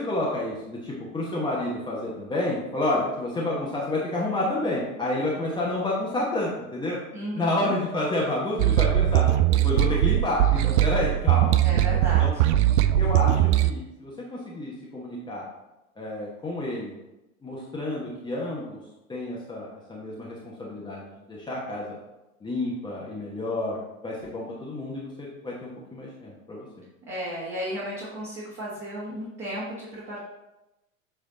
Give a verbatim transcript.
coloca isso, do tipo, pro seu marido fazer também, fala, olha, se você bagunçar, você vai ter que arrumar também. Aí ele vai começar a não bagunçar tanto, entendeu? Uhum. Na hora de fazer a bagunça, ele vai pensar, depois vou ter que limpar. Então, peraí, calma. É verdade. Então, eu acho que se você conseguir se comunicar é, com ele, mostrando que ambos têm essa, essa mesma responsabilidade de deixar a casa limpa e melhor, vai ser bom para todo mundo e você vai ter um pouquinho mais de tempo para você. É, e aí realmente eu consigo fazer um tempo de preparação